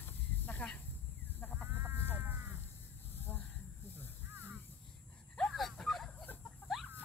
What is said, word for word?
naka, nakatakbo-takbo sana.